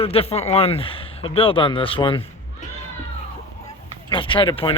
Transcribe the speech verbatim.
A different one, a build on this one. I've tried to point